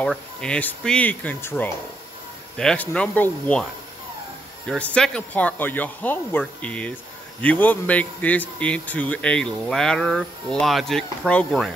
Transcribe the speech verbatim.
and speed control. That's number one. Your second part of your homework is you will make this into a ladder logic program.